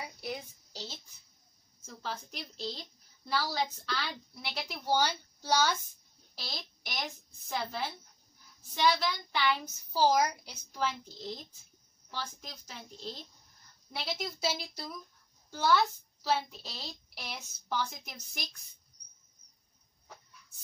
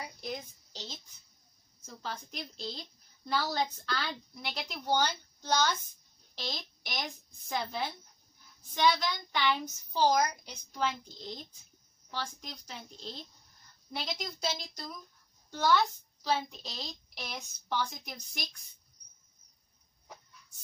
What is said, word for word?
is eight. So positive eight. Now let's add negative one plus eight is seven. seven times four is twenty-eight. Positive twenty-eight. Negative twenty-two plus twenty-eight is positive six.